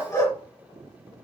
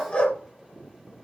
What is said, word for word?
(no speech)